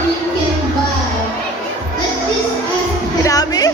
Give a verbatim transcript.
Grabe!